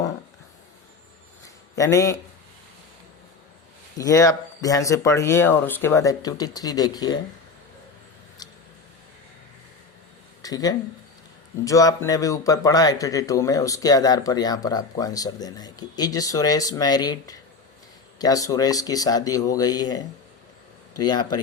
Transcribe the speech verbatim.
यानी ये आप ध्यान से पढ़िए और उसके बाद एक्टिविटी थ्री देखिए, ठीक है। जो आपने अभी ऊपर पढ़ा एक्टिविटी टू में, उसके आधार पर यहाँ पर आपको आंसर देना है कि इज सुरेश मैरिड, क्या सुरेश की शादी हो गई है। तो यहाँ पर